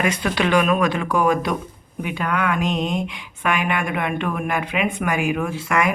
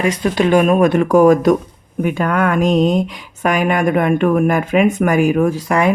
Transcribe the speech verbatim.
పరిస్థితుల్లోనూ వదులుకోవద్దు బిడ్డ అని సాయినాథుడు అంటూ ఉన్నారు ఫ్రెండ్స్. మరి ఈరోజు సాయి